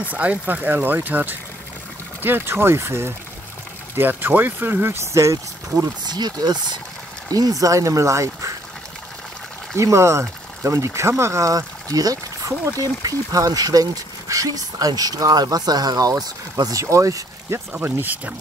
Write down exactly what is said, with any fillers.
Ganz einfach erläutert, der Teufel, der Teufel höchst selbst produziert es in seinem Leib. Immer, wenn man die Kamera direkt vor dem Pipan schwenkt, schießt ein Strahl Wasser heraus, was ich euch jetzt aber nicht